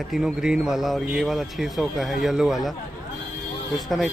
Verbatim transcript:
तीनों ग्रीन वाला और ये वाला छह सौ का है येलो वाला, तो इसका ना